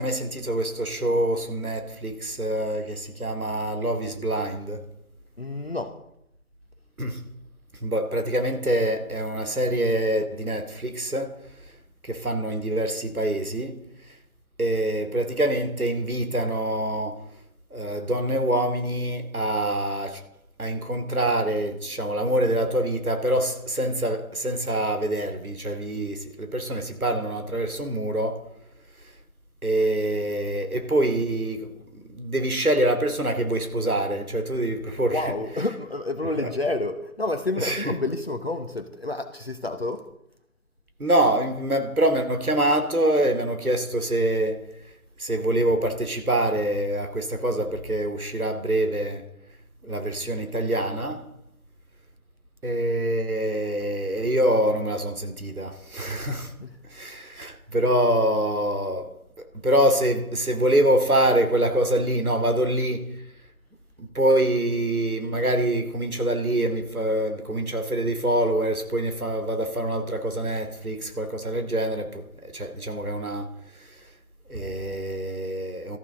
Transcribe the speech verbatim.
Hai mai sentito questo show su Netflix eh, che si chiama Love is Blind? No. Boh, praticamente è una serie di Netflix che fanno in diversi paesi e praticamente invitano eh, donne e uomini a, a incontrare, diciamo, l'amore della tua vita, però s- senza, senza vedervi, cioè vi- si- le persone si parlano attraverso un muro e, e poi devi scegliere la persona che vuoi sposare, cioè tu devi proporre. Wow, è proprio leggero. No, ma sembra tipo un bellissimo concept. Ma ci sei stato? No, m- però mi hanno chiamato e mi hanno chiesto se, se volevo partecipare a questa cosa perché uscirà a breve la versione italiana e io non me la sono sentita. Però, però se, se volevo fare quella cosa lì, no, vado lì, poi magari comincio da lì e mi fa- comincio a fare dei followers, poi ne fa- vado a fare un'altra cosa Netflix, qualcosa del genere, poi- cioè diciamo che è una... è un